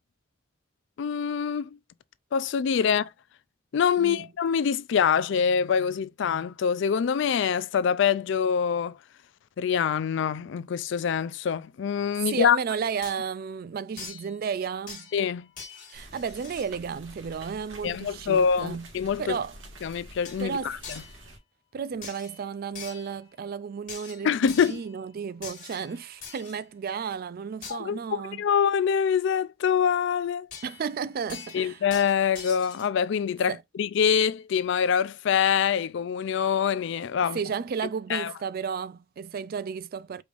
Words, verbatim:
Mhmm, posso dire, non mi Mh. non mi dispiace poi così tanto. Secondo me è stata peggio Rihanna in questo senso. Mhmm, mi Sì, pia almeno lei è mhmm, ma dici di Zendaya? Sì. Vabbè, Zendaya è elegante però, è Sì, è molto molto chic. sì, molto Però, chic, a me pia mi però, piace. però sembrava che stava andando alla, alla comunione del cugino, tipo, cioè, il Met Gala, non lo so, no? Comunione, mi sento male. Ti prego. Vabbè, quindi tra Se- crichetti, Moira Orfei, comunioni, vabbè, Sì, c'è anche la che tema. cubista però, e sai già di chi sto parlando.